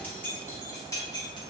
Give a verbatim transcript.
(no speech)